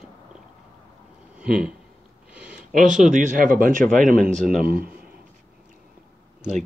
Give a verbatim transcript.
Hmm. Also, these have a bunch of vitamins in them. Like